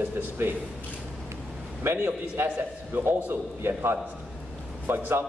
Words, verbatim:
display. Many of these assets will also be enhanced. For example,